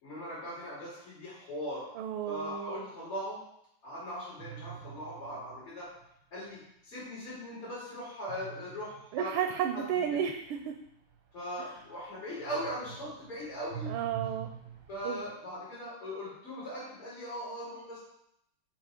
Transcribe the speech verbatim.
المهم أنا رجعت تاني على الjet ski دي حوار، فحاولت أوه! أطلّعه قعدنا عشر دقايق مش عارف أطلّعه، بع بعد كده قال لي: "سيبني، سيبني أنت بس روح آآ روح روح هات هات حد حد تاني." تاني. ف وإحنا بعيد أوي عن الشط، بعيد أوي. آه. طب فبعد كده ق قُلت له: "متأكد؟" قال لي: "آه، آه روح بس."